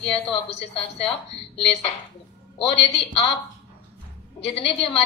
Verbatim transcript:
किया है तो आप उस हिसाब से आप ले सकते हो। और यदि आप जितने भी हमारे